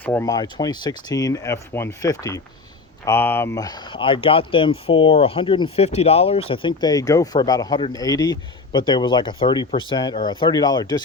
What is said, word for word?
for my twenty sixteen F one fifty. Um, I got them for one hundred fifty dollars. I think they go for about one hundred eighty dollars, but there was like a thirty percent or a thirty dollar discount